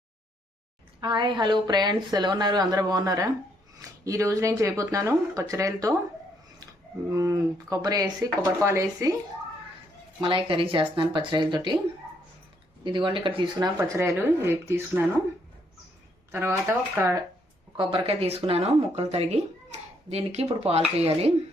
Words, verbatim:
Hi hello friends, ఎలా ఉన్నారు? అందరూ బాగున్నారా? ఈరోజు నేను చేయబోతున్నాను పచ్చిరొయ్యలతో కొబ్బరి వేసి కొబ్బరి పాలు వేసి మలాయి కర్రీ చేస్తున్నాను పచ్చిరొయ్యలతోటి. ఇదిగోండి, ఇక్కడ తీసుకున్నాను పచ్చిరొయ్యలు వేపి తీసుకున్నాను. తర్వాత ఒక కొబ్బరికాయ తీసుకున్నాను ముక్కలు తరిగి. దీనికి ఇప్పుడు పాలు చేయాలి.